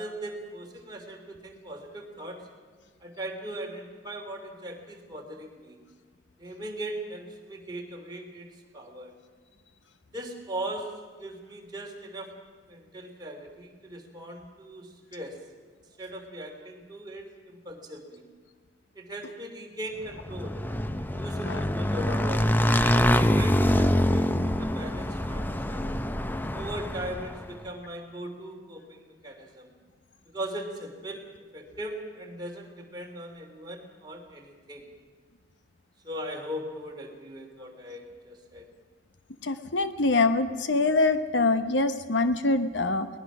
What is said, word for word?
than forcing myself to think positive thoughts, I try to identify what exactly is bothering me. Naming it helps me take away its power. This pause gives me just enough mental clarity to respond to stress instead of reacting to it impulsively. It helps me regain control. Use emotional awareness as a way to maintain a balanced mind. Over time, it's become my go to coping mechanism because it's simple, effective, and doesn't depend on anyone or anything. So, I hope you would agree with what I just said. Definitely, I would say that uh, yes, one should uh,